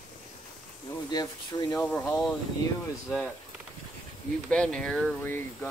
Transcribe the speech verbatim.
The only difference between overhauling and you is that you've been here, we've got